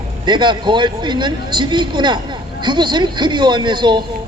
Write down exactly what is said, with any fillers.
내가 거할 수 있는 집이 있구나, 그것을 그리워하면서